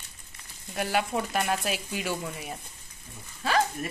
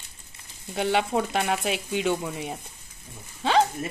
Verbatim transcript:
गल्ला फोडतानाचा एक व्हिडिओ बनवूयात. हा